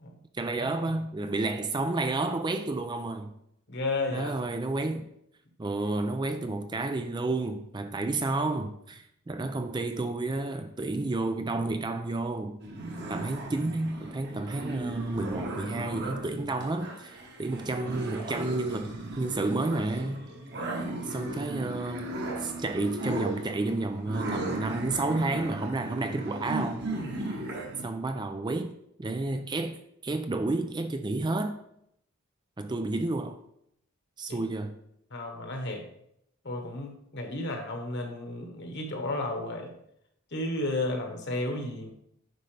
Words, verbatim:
Trong lay ốp á là bị làn sóng lay ốp nó quét tôi luôn ông ơi. Ghê Đó vậy. ơi nó quét. Ừ, nó quét từ một trái đi luôn mà tại biết sao không, đợt đó công ty tôi á tuyển vô cái đông thì đông vô tầm tháng chín tháng tầm tháng ờ, mười một mười hai gì đó tuyển đông lắm, tuyển một trăm một trăm nhân lực nhân sự mới mà, xong cái ờ, chạy trong vòng chạy trong vòng ờ, tầm năm đến sáu tháng mà không ra không đạt kết quả không, xong bắt đầu quét để ép ép đuổi ép cho nghỉ hết, và tôi bị dính luôn không, xui chưa. Không, mà nói thiệt, tôi cũng nghĩ là ông nên nghỉ cái chỗ đó lâu rồi chứ. ờ, làm sale cái gì